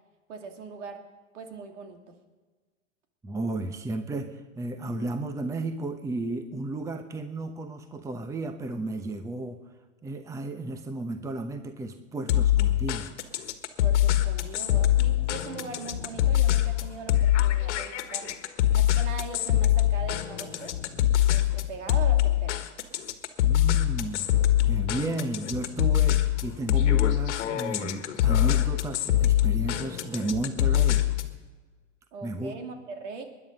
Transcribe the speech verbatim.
pues es un lugar pues muy bonito. Hoy siempre eh, hablamos de México y un lugar que no conozco todavía, pero me llegó eh, a, en este momento a la mente, que es Puerto Escondido. Puerto Escondido, sí, es un lugar más bonito. Yo nunca he tenido la oportunidad de visitarlo. Más que nada yo soy más acá del norte, este, pegado a la frontera. Mmm, qué bien. Yo estuve y tengo muy buenas eh, anécdotas, experiencias de Monterrey. Ok, Monterrey.